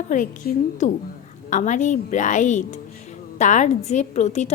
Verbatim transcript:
করে, কিন্তু আমার এই ব্রাইড তার যে প্রতিটা